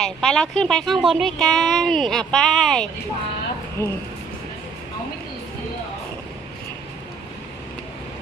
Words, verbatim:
ไปเราขึ้นไปข้างบนด้วยกันอ่ะไป